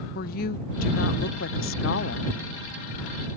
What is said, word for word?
For you do not look like a scholar.